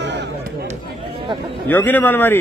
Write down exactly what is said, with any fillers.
योगी ने माल मारी।